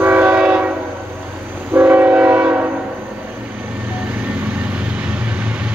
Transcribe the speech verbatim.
(no speech)